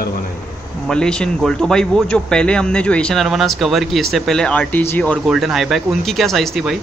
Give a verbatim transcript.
Arowana है, Malaysian gold. तो भाई वो जो पहले हमने जो एशियन अरवानास कवर की इससे पहले आरटीजी और गोल्डन हाईबैक, उनकी क्या साइज़ थी भाई?